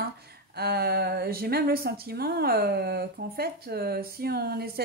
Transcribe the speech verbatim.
Euh, j'ai même le sentiment euh, qu'en fait, euh, si on essaie